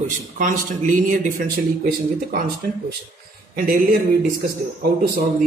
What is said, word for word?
quotient, constant linear differential equation with a constant quotient. And earlier we discussed how to solve the